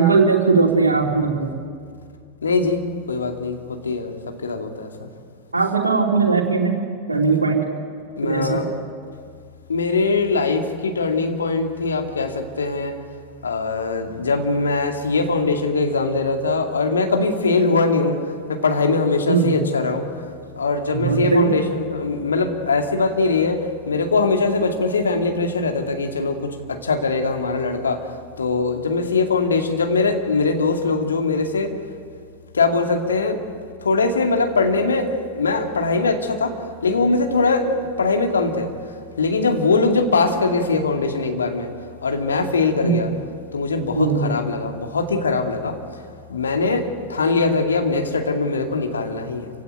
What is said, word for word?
नहीं जी कोई बात नहीं, होती है, सबके साथ होता है सर। आप बताओ अपने लाइफ टर्निंग पॉइंट। मैं मेरे लाइफ की टर्निंग पॉइंट थी आप कह सकते हैं जब मैं सीए फाउंडेशन का एग्ज़ाम दे रहा था, और मैं कभी फेल हुआ नहीं हूँ, मैं पढ़ाई में हमेशा से ही अच्छा रहा हूँ। और जब मैं सीए फाउंडेशन, मतलब ऐसी बात नहीं रही है, मेरे को हमेशा से बचपन से फैमिली प्रेशर रहता था कि चलो कुछ अच्छा करेगा हमारा लड़का। तो जब मैं सीए फाउंडेशन, जब मेरे मेरे दोस्त लोग जो मेरे से क्या बोल सकते हैं थोड़े से मतलब पढ़ने में, मैं पढ़ाई में अच्छा था लेकिन वो मुझसे थोड़ा पढ़ाई में कम थे, लेकिन जब वो लोग जब पास कर गए सीए फाउंडेशन एक बार में और मैं फेल कर गया तो मुझे बहुत ख़राब लगा, बहुत ही ख़राब लगा। मैंने ठान लिया था कि अब नेक्स्ट अटेम्प्ट में मेरे को निकालना ही है।